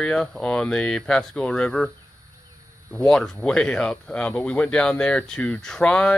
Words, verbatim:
area on the Pascagoula River. The water's way up, uh, but we went down there to try